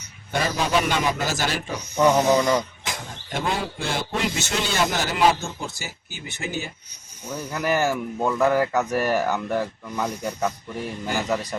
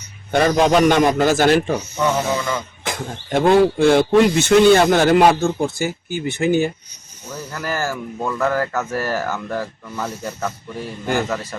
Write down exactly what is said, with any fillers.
তার বাবার নাম আপনারা জানেন তো? এবং কোন বিষয় নিয়ে আপনারা মারধর করছে, কি বিষয় নিয়ে? ওইখানে বোল্ডারের কাজে আমরা একজন মালিকের কাজ করি, ম্যানেজার হিসাবে